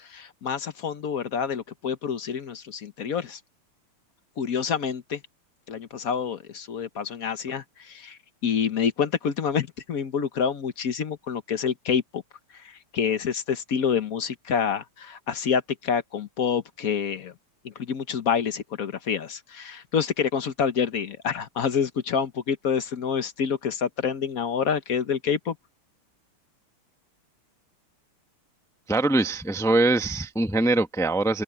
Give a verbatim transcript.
más a fondo, ¿verdad?, de lo que puede producir en nuestros interiores. Curiosamente, el año pasado estuve de paso en Asia y me di cuenta que últimamente me he involucrado muchísimo con lo que es el K-pop, que es este estilo de música asiática con pop que incluye muchos bailes y coreografías. Entonces te quería consultar, Yerdy, ¿has escuchado un poquito de este nuevo estilo que está trending ahora, que es del K-pop? Claro, Luis, eso es un género que ahora se